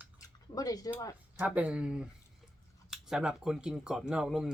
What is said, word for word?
บ่ได้ซื้อว่าถ้าเป็นสำหรับคนกินกรอบนอกนุ่ม